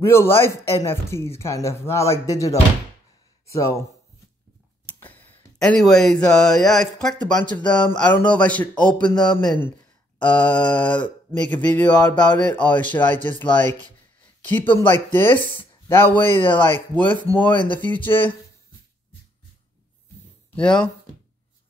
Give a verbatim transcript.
real life N F Ts, kind of, not like digital. So, anyways, uh, yeah, I collected a bunch of them. I don't know if I should open them and uh, make a video out about it, or should I just like keep them like this? That way they're like worth more in the future. You know?